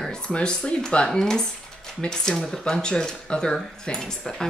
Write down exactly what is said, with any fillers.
It's mostly buttons mixed in with a bunch of other things, but I'm